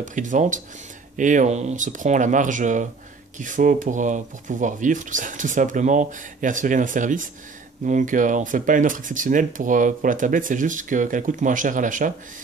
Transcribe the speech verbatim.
prix de vente et on se prend la marge qu'il faut pour, pour pouvoir vivre, tout, ça, tout simplement, et assurer nos services. Donc euh, on ne fait pas une offre exceptionnelle pour, pour la tablette, c'est juste que, qu'elle coûte moins cher à l'achat.